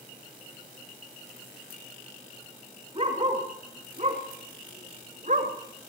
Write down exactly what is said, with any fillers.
(no speech)